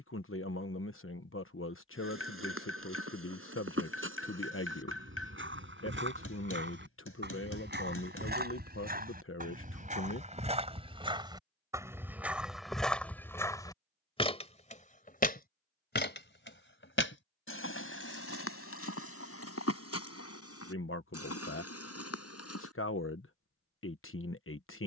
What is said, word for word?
frequently among the missing, but was charitably supposed to be subject to the ague. Efforts were made to prevail upon the elderly part of the parish to permit remarkable fact. Scoured, eighteen eighteen.